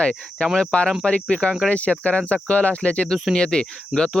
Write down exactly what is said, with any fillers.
आहे, त्यामुळे पारंपरिक पिकांकडे शेतकऱ्यांचा कल असल्याचे दिसून येते. गत